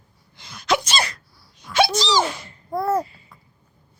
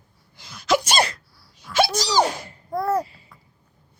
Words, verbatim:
Hacı! Hacı!